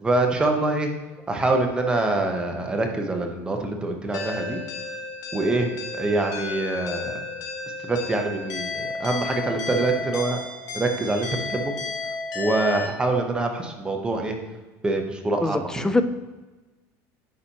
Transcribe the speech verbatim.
فان شاء الله ايه احاول ان انا اركز على النقاط اللي انت قلت لي عنها دي، وايه يعني آه، استفدت يعني من اهم حاجه اتعلمتها دلوقتي اللي هو ركز على اللي انت بتحبه، وهحاول ان انا ابحث في الموضوع ايه ب- بصوره بالظبط. اعمق شوف يعني.